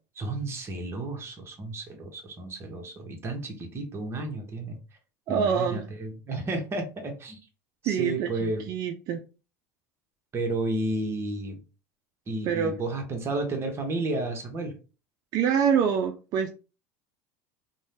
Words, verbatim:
Son celosos, son celosos, son celosos. Y tan chiquitito, un año tiene. Oh, Imagínate. sí, Sí, está pues, chiquita. pero y, y, y Pero vos has pensado en tener familia, Samuel. claro, pues